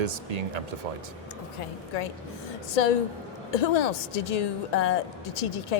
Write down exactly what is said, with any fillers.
is being amplified. Okay, great. So who else did you, uh, did T D K